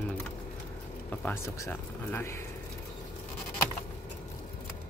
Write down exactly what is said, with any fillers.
magpapasok sa ano